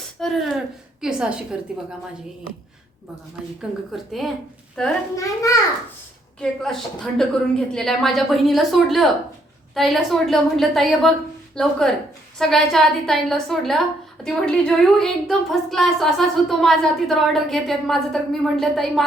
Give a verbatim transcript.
अरे केस अशी करते बघा माझी, बघा माझी कंग करते. तर केकला थंड करून घेतलेला आहे. माझ्या बहिणीला सोडलं, ताईला सोडलं. म्हटलं ताई बघ लवकर, सगळ्याच्या आधी ताईला सोडलं. ती म्हटली जोयू एकदम फर्स्ट क्लास असाच होतो माझा, ती तर ऑर्डर घेतात माझं. तर मी म्हटलं ताई